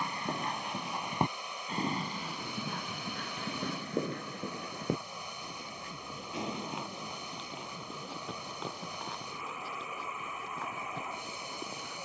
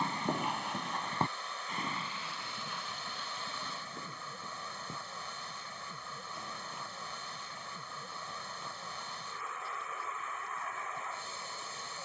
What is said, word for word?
(no speech)